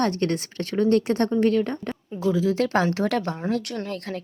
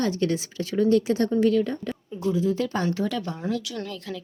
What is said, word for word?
আজকে রেসিপিটা চলুন দেখতে থাকুন ভিডিওটা। গরুর দুধের পান্তুয়াটা বানানোর জন্য এখানে